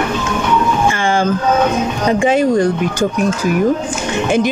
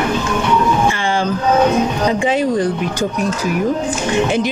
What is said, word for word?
um, a guy will be talking to you, and you